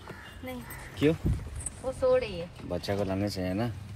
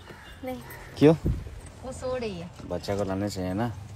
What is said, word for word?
नहीं क्यों वो सो रही है, बच्चा को लाने से है ना।